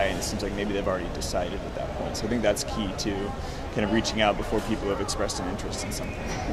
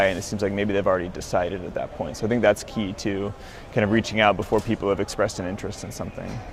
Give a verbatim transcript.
And it seems like maybe they've already decided at that point. So I think that's key to kind of reaching out before people have expressed an interest in something.